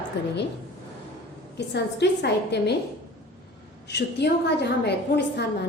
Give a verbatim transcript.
बात करेंगे कि संस्कृत साहित्य में श्रुतियों का जहाँ महत्वपूर्ण स्थान माना